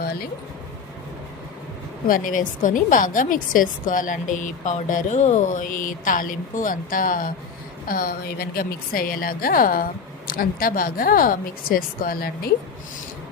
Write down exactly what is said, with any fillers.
ఇవన్నీ వేసుకొని బాగా మిక్స్ చేసుకోవాలండి. ఈ పౌడరు ఈ తాలింపు అంతా ఈవెన్గా మిక్స్ అయ్యేలాగా అంతా బాగా మిక్స్ చేసుకోవాలండి.